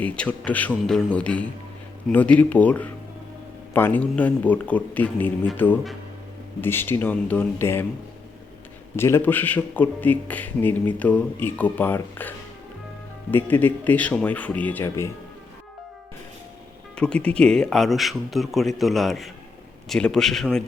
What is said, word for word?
এই ছোট্ট সুন্দর নদী, নদীর উপর পানি উন্নয়ন বোর্ড কর্তৃক নির্মিত দৃষ্টিনন্দন ড্যাম, জেলা প্রশাসক কর্তৃক নির্মিত ইকো পার্ক দেখতে দেখতে সময় ফুরিয়ে যাবে। প্রকৃতিকে আরও সুন্দর করে তোলার জেলা প্রশাসনের